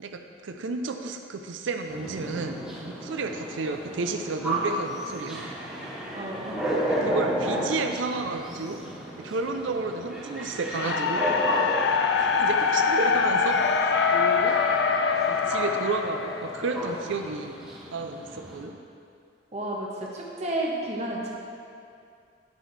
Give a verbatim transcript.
그러니까 그 근처 부스 그 부스에만 멈추면은 소리가 다 들려요. 그 데이식스가 노래하는 목소리가. 그걸 비지엠 삼아 가지고 결론적으로는 헌팅스에 가 가지고 이제 흡수를 하면서 막 집에 돌아가고 막 그랬던 기억이 나는 있었거든. 와, 너 진짜 축제 기간에